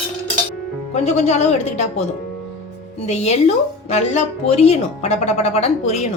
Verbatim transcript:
கொஞ்சம் கொஞ்சம் அளவு எடுத்துக்கிட்டால் போதும். இந்த எள்ளும் நல்லா பொரியணும், பட பட பட படன்னு பொரியணும்.